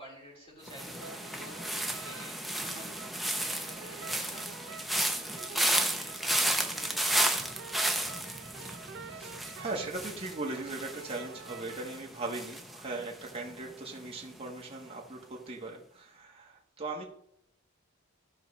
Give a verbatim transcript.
Candidate से तो হ্যাঁ সেটা তুই ঠিক বলেছিস, এটা একটা চ্যালেঞ্জ হবে, এটা নিয়ে আমি ভাবিনি। হ্যাঁ একটা ক্যান্ডিডেট তো সে মিস ইনফরমেশন আপলোড করতেই পারে। তো আমি